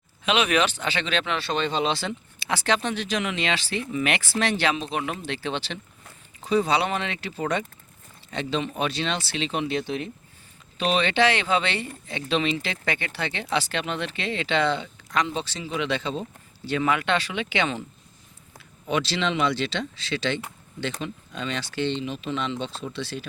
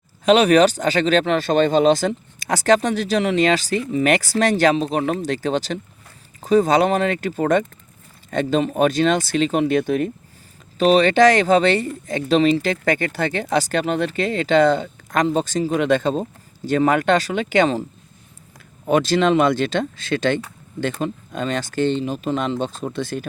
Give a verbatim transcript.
Hello viewers, আশা করি আপনারা সবাই ভালো আছেন। আজকে আপনাদের জন্য নিয়ে আসছি ম্যাক্সম্যান জাম্বো কন্ডম। দেখতে পাচ্ছেন খুবই ভালো মানের একটি প্রোডাক্ট, একদম অরিজিনাল সিলিকন দিয়ে তৈরি। তো এটা এভাবেই একদম ইনটেক প্যাকেট থাকে। আজকে আপনাদেরকে এটা আনবক্সিং করে দেখাবো যে মালটা আসলে কেমন, অরিজিনাল মাল যেটা সেটাই। দেখুন আমি আজকে এই নতুন আনবক্স করতেছি এটা।